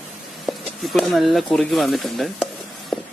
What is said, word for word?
ഇപ്പോൾ നല്ല കുറുകി വന്നിട്ടുണ്ട്.